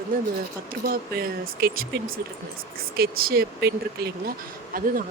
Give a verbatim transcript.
வந்து அந்த பத்து ரூபா ஸ்கெட்ச் பென்சில் இருக்கு, ஸ்கெட்ச் பென் இருக்கு இல்லைங்களா, அதுதான்